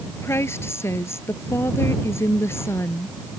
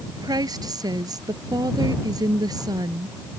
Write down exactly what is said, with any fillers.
Christ says the Father is in the Son,